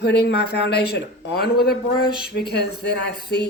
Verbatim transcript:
putting my foundation on with a brush, because then I see